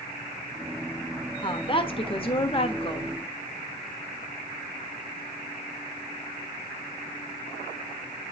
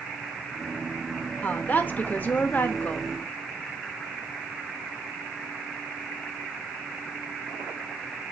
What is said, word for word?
Huh, that's because you're a bad girl.